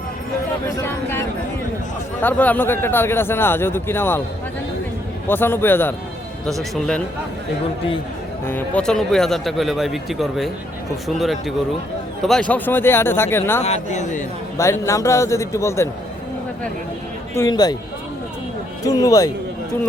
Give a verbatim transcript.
তারপরে আপনাকে একটা টার্গেট আছে না, যেহেতু কিনা মাল পঁচানব্বই হাজার। দর্শক শুনলেন এই গরুটি পঁচানব্বই হাজার টাকা হলে ভাই বিক্রি করবে। খুব সুন্দর একটি গরু। তো ভাই সবসময় দিয়ে হাটে থাকেন না ভাই? নামটা যদি একটু বলতেন। তুহিন ভাই, চুন্নু ভাই, চুন্নু